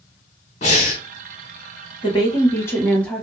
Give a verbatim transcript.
The bathing beach at Nantucket